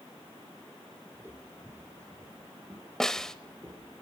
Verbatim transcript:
(no speech)